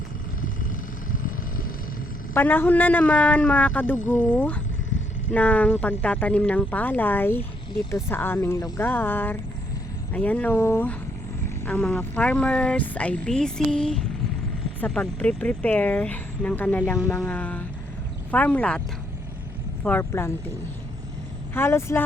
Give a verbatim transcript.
Panahon na naman mga kadugo ng pagtatanim ng palay dito sa aming lugar. Ayan o, ang mga farmers ay busy sa pag-prepare ng kanilang mga farm lot for planting. Halos lahat